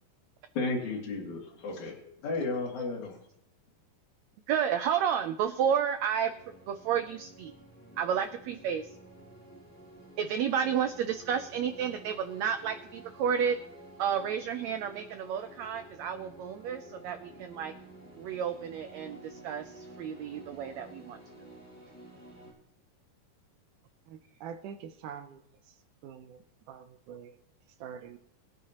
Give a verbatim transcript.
Thank you, Jesus. Okay. Hey, y'all. How y'all doing? Good. Hold on. Before I before you speak, I would like to preface. If anybody wants to discuss anything that they would not like to be recorded, uh, raise your hand or make an emoticon because I will boom this so that we can like reopen it and discuss freely the way that we want to. I think it's time to just boom it probably starting.